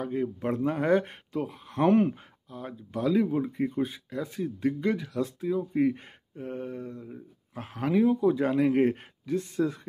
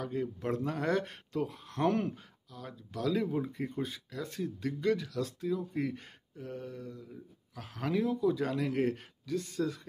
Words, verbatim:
आगे बढ़ना है तो हम आज बॉलीवुड की कुछ ऐसी दिग्गज हस्तियों की कहानियों को जानेंगे जिससे